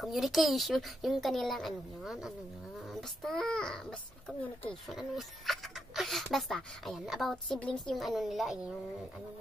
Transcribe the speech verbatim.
communication, yung kanilang, ano yan, ano yan, basta, basta, communication, ano yan, basta, ayan, about siblings, yung ano nila, yung, ano